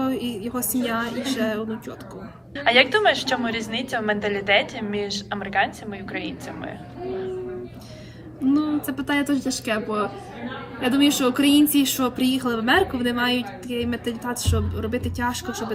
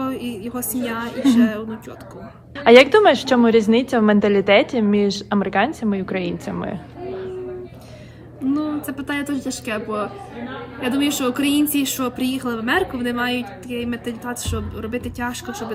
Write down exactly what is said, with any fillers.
і його сім'я, і ще одну тітку. А як думаєш, в чому різниця в менталітеті між американцями і українцями? Ну, це питання дуже тяжке, бо я думаю, що українці, що приїхали в Америку, вони мають такий менталітет, щоб робити тяжко, щоб